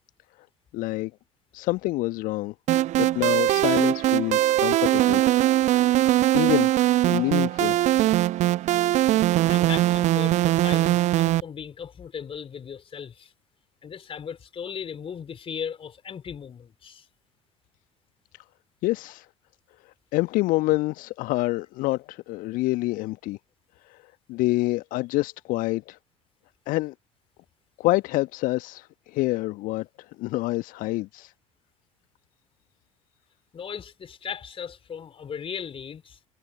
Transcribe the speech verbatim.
like something was wrong, but now silence feels comfortable, even meaningful. Exactly, because silence comes from being comfortable with yourself, and this habit slowly removes the fear of empty moments. Yes, empty moments are not uh, really empty, they are just quiet, and quiet helps us hear what noise hides. Noise distracts us from our real needs,